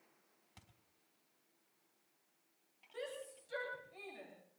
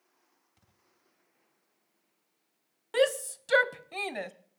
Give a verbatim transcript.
Mister Penis.